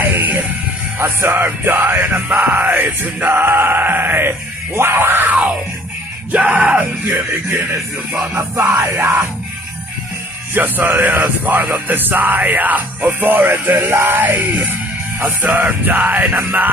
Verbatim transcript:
I serve dynamite tonight. Wow! Yeah! Gimme, gimme fuel from the fire. Just a little spark of desire, or for a delay. I serve dynamite.